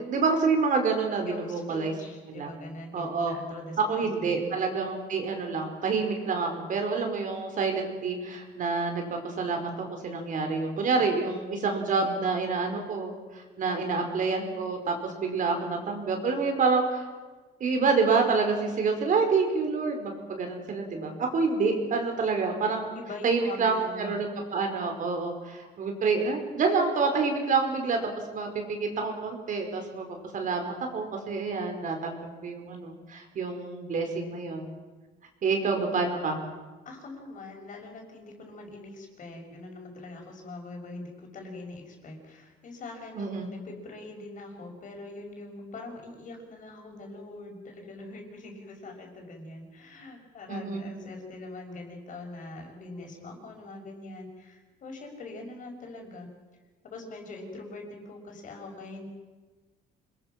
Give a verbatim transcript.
'Di ba kasi may mga gano'n na vino-vocalize mo 'Di sila? ba gano'n, hindi Oo, na through the ako hindi speaking. talagang may ano lang tahimik lang ako pero alam mo yung silently na nagpapasalamat ako kasi nangyari yung kunyari yung isang job na inaano ko, na ina-applyan ko tapos bigla ako natanggap, alam mo yung parang yung iba 'di ba talagang sisigaw sila, "Ay thank you Lord," magpapagano'n sila 'di ba? Ako hindi, ano talaga parang Iba yung tahimik lang ako pero ano nagpapaano ako, oo, magpe-pray na diyan lang tumatahimik lang ako bigla tapos mapipikit ako konti tapos magpapasalamat ako kasi ayan natanggap ko yung ano, yung blessing na yun. Eh, ikaw ba paano ka? Ako naman, lalo na't hindi ko naman in-expect, ano naman talaga ako sumabaybay, hindi ko talaga ini-expect. Yung sa'kin Mm. naman nagpe-pray din ako, pero yun yung parang maiiyak na lang ako na, "Lord, talaga Lord binigay mo sa'kin 'to," ganyan. Parang Mm. ang swerte naman ganito na bless mo ako ng mga ganyan. So, siyempre ano na talaga, tapos medyo introvert din po kasi ako kaya